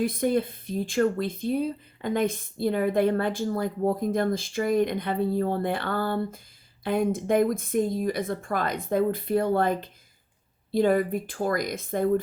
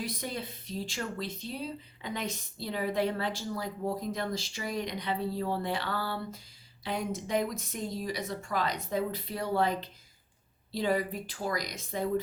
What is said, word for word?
do see a future with you, and they, you know, they imagine like walking down the street and having you on their arm, and they would see you as a prize. They would feel like, you know, victorious. They would